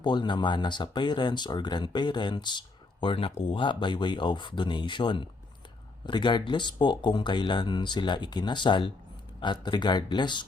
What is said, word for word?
naman na sa parents or grandparents or nakuha by way of donation. Regardless po kung kailan sila ikinasal at regardless